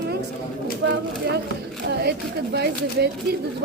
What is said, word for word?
Добавя бях ето като двайсет и девети до